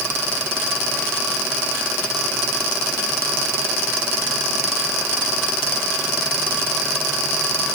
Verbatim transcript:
(no speech)